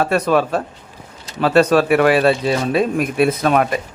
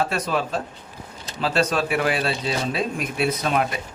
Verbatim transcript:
మత్తయి సువార్త మత్తయి సువార్త ఇరవై ఐదు అధ్యాయం అండి, మీకు తెలిసిన మాటే.